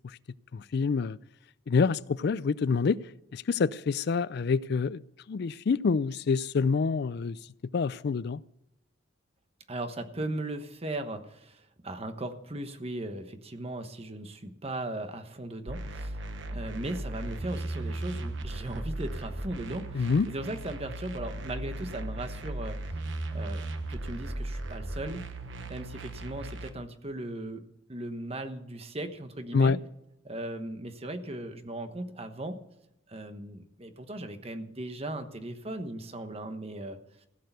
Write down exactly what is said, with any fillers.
Profiter de ton film, heu et d'ailleurs à ce propos-là, je voulais te demander, est-ce que ça te fait ça avec, heu, tous les films ou c'est seulement, heu, si tu es pas à fond dedans? Alors ça peut me le faire, bah, encore plus oui, heu, effectivement si je ne suis pas, heu, à fond dedans, heu, mais ça va me le faire aussi sur des choses où j'ai envie d'être à fond dedans Mmh et c'est mh. pour ça que ça me perturbe. Alors malgré tout, ça me rassure, heu heu, que tu me dises que je suis pas le seul, même si effectivement c'est peut-être un petit peu le le «mal du siècle» entre Mouais. guillemets, hem, mais c'est vrai que je me rends compte avant, hem, mais pourtant j'avais quand même déjà un téléphone il me semble, hein, mais heu